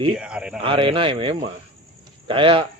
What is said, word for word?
di arena. Arena ya memang. Kayak